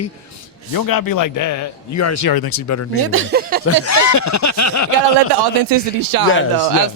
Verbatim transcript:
You don't gotta be like that. You already, she already thinks she's better than me anyway. You gotta let the authenticity shine, yes, though. Yes.